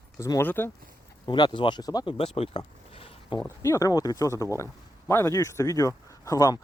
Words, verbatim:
зможете гуляти з вашою собакою без повідка. От. І отримувати від цього задоволення. Маю надію, що це відео вам